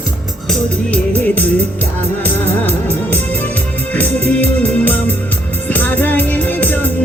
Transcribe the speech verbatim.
어디에 들까 그리움만 사랑의 전